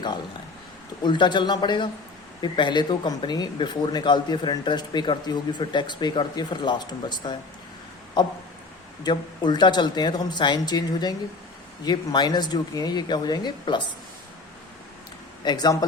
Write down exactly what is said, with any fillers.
निकालना है तो उल्टा चलना पड़ेगा। ये पहले तो कंपनी बिफोर निकालती है, फिर इंटरेस्ट पे करती होगी, फिर टैक्स पे करती है, फिर लास्ट में बचता है। अब जब उल्टा चलते हैं तो हम साइन चेंज हो जाएंगे, ये माइनस जो किए हैं ये क्या हो जाएंगे प्लस। एग्जाम्पल